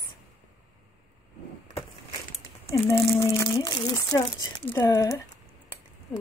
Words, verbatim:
And then we, we soaked the